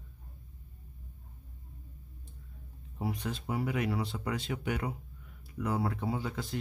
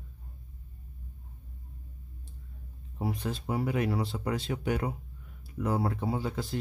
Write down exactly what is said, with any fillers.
Como ustedes pueden ver, ahí no nos apareció, pero lo marcamos la casilla